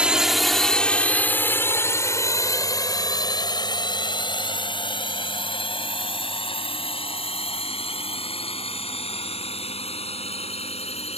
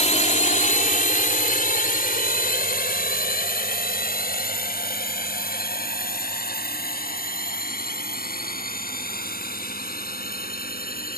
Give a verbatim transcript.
(no speech)